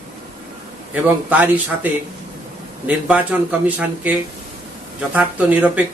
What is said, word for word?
এবং তারই সাথে নির্বাচন কমিশনকে যথার্থ নিরপেক্ষ